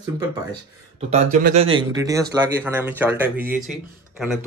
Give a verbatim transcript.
Simple পায়েস। তো তার জন্য যা যে ইনগ্রিডিয়েন্টস লাগে এখানে আমি চালটা ভিজিয়েছি, এখানে